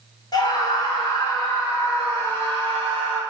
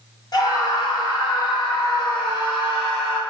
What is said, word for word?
(no speech)